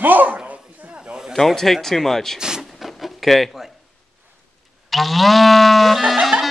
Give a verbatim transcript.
More! Don't take too much. Okay.